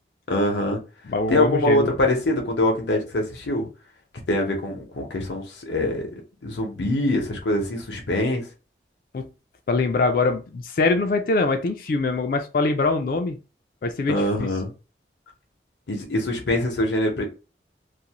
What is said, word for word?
Aham. Tem Bagulho alguma nojento. outra parecida com The Walking Dead que você assistiu? Que tem a ver com, com questão é, zumbi, essas coisas assim, suspense? Putz, pra lembrar agora, de série não vai ter não, mas tem filme, mas pra lembrar o nome vai ser bem difícil. Aham. E, e suspense é seu gênero, pre-